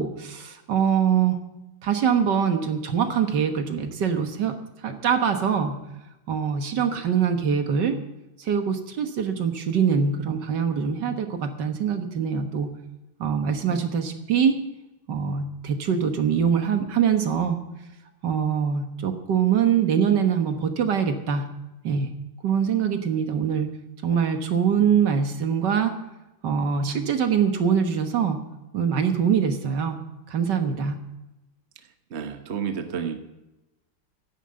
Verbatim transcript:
어 다시 한번 좀 정확한 계획을 좀 엑셀로 세워 짜 봐서 어 실현 가능한 계획을 세우고 스트레스를 좀 줄이는 그런 방향으로 좀 해야 될 것 같다는 생각이 드네요. 또 어 말씀하셨다시피 어 대출도 좀 이용을 하 하면서 어 '쪼끔은 내년에는 한번 버텨 봐야겠다.' 예. 고런 생각이 듭니다. 오늘 정말 좋은 말씀과 어 실제적인 조언을 주셔서 오늘 많이 도움이 됐어요. 감사합니다. 네. 도움이 됐다니